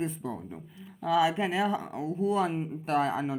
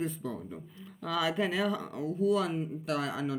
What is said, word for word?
respond. Uh, can I who on the